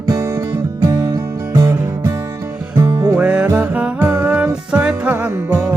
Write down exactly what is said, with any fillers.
แหวนอาหารสายทานบ่